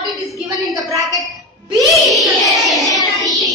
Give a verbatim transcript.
It is given in the bracket B.